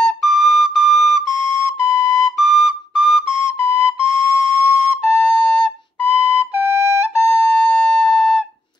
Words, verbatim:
(no speech)